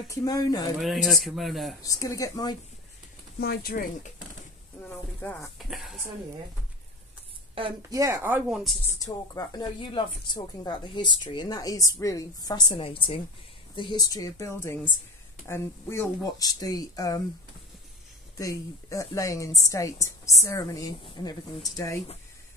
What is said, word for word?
Kimono. I'm wearing a kimono. Just gonna get my my drink, and then I'll be back. It's only here. Um, yeah, I wanted to talk about. I know you love talking about the history, and that is really fascinating. The history of buildings, and we all watched the um, the uh, laying in state ceremony and everything today.